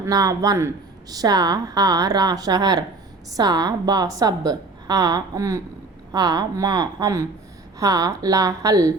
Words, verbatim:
ना वन, शा हा रा शहर, सा बा सब, हा अम हा मा हम, हा ला हल।